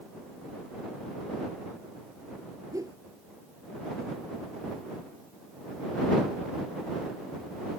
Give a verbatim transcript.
(no speech)